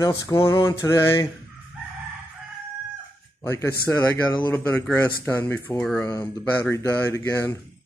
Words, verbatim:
What's going on today? Like I said, I got a little bit of grass done before um, the battery died again.